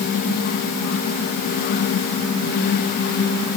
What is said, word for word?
(no speech)